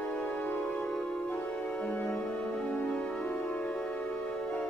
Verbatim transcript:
(no speech)